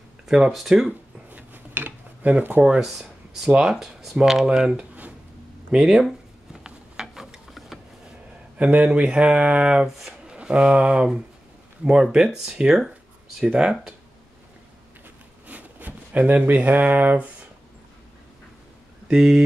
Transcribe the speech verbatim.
Phillips two, and of course slot, small and medium. And then we have um, more bits here, see that? And then we have the